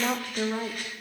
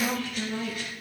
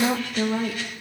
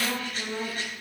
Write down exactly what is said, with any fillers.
No, they're right.